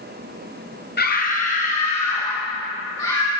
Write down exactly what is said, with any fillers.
(no speech)